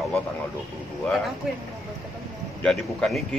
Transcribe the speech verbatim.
Allah tanggal dua puluh dua. Bukan aku yang mau ketemu. Jadi bukan Niki.